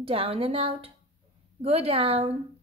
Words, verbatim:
down and out. Go down,